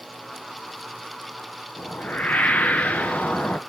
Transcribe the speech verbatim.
(no speech)